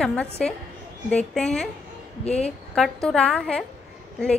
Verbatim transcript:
चम्मच से देखते हैं, ये कट तो रहा है लेकिन